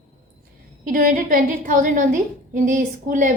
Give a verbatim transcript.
He donated twenty thousand on the in the school library.